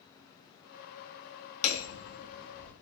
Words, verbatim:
(no speech)